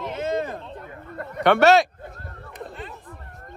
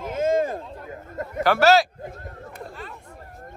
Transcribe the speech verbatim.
Come back.